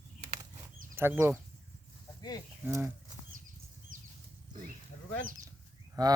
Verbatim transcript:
থাকবো। হুম